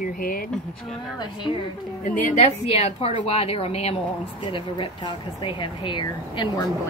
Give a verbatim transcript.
your head. Oh, the hair. And then that's, yeah, part of why they're a mammal instead of a reptile, because they have hair and warm blood.